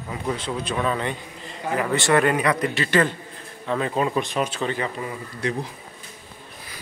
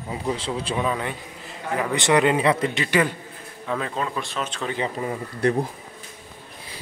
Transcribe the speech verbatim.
हमको सब जना ना या विषय निहाती डिटेल आम कौन कर सर्च करके आप देबू।